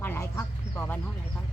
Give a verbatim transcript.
มาหลายครับพี่บอกบ้านห้องหลายครับ